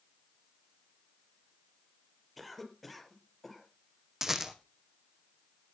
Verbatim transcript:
(no speech)